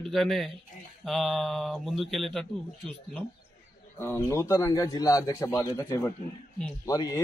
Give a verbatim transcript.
గానే ముందుకెళ్లేటట్టు చూస్తున్నాం. నూతనంగా జిల్లా అధ్యక్ష బాధ్యత చేపట్టింది. మరి